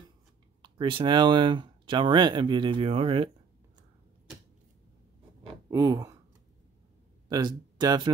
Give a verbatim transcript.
Grayson Allen, Ja Morant N B A debut. All right. Ooh, that is definitely.